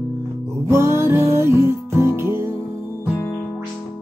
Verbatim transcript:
What are you thinking?